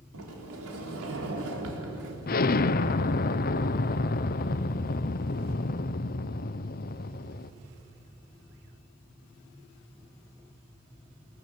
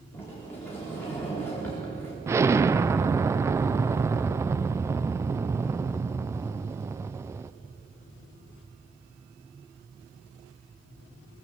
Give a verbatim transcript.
(no speech)